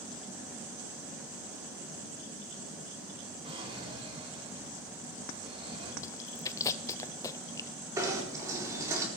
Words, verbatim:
(no speech)